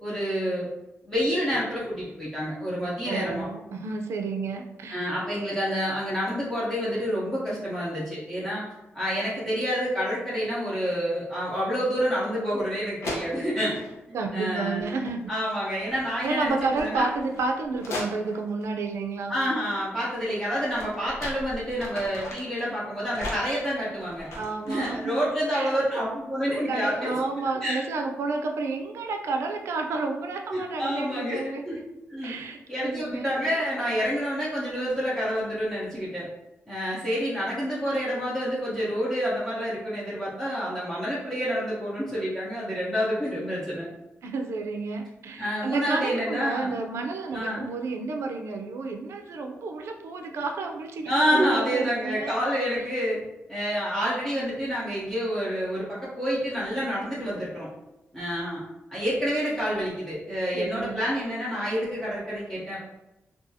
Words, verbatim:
ஒரு வெயில் நேரத்துல கூட்டிட்டு போயிட்டாங்க. ஒரு மதிய ஓ! நேரமா. ஆஹா சரிங்க. அ அப்ப எங்களுக்கு அந்த அங்க நடந்து போறதே வந்துட்டு ரொம்ப கஷ்டமா இருந்துச்சு. ஏன்னா, அ எனக்கு தெரியாது கடற்கரைனா ஒரு அ அவ்வளோ தூரம் நடந்து போகணும்னே எனக்கு தெரியாது. அ கண்டிப்பாங்க. ஆமாங்க. ஏன்னா நான் ஏன்னா என்ன நம்ம கடல் நெனச்சுட்டுருந்தேன்னா பாத்தது பாத்துருந்துருக்க மாட்டோம் இதுக்கு முன்னாடி இல்லைங்களா? ஆஹா பார்த்தது இல்லைங்க. அதாவது நம்ம பார்த்தாலும் வந்துட்டு நம்ம டிவிலலாம் பார்க்கும்போது அந்த கரைய தான் காட்டுவாங்க. ஆமா. ரோட்ல இருந்து அவ்வளோ தூரம் நடந்து போணும்னு எனக்கு கடை யாருமே ஆமா. சொன்னது கடைசில அங்க போனதுக்கப்புறம் எங்கடா கடல காணோம் ரொம்ப நேரமா நடந்துட்டு ஆமாங்க. இருக்கேன்னு. ம். இறக்கி சரிங்க. விட்டுட்டாங்க. நான் இறங்குனோனே கொஞ்சம் தூரத்துல கரை வந்துரும்னு நெனச்சுக்கிட்டேன். அ சரி நடந்து போற இடமாவது வந்து கொஞ்சம் ரோடு அந்த மாரிலாம் இருக்கும்னு எதிர்பார்த்தா, அந்த மணலுக்குள்ளேயே நடந்து போணும்னு சொல்லிட்டாங்க. அது ரெண்டாவது பெரும் பிரச்சனை. சரிங்க. அ அந்த மூணாவது என்னன்னா கடலுக்குள்ள அந்த மணல்ல ஆ. நடக்கும்போது எந்த மாரிங்க? ஐயோ! என்னது ரொம்ப உள்ள போகுது கால ஆ பிடிச்சுக்கிட்டு அந்த மாரி அதேதாங்க. இருக்குங்க. கால எனக்கு அ ஆல்ரெடி வந்துட்டு நாங்க எங்கேயோ ஒரு ஒரு பக்கம் போயிட்டு நல்லா நடந்துட்டு வந்திருக்கிறோம். ஆ ஏற்கனவே எனக்கு கால் வலிக்குது. அ என்னோட சரிங்க. பிளான் என்னன்னா, நான் எதுக்கு கடற்கரை கேட்டேன்